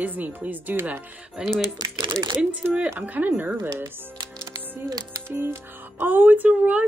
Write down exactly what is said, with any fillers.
Disney, please do that. But anyways, let's get right into it. I'm kind of nervous. Let's see, let's see. Oh, it's a Russian.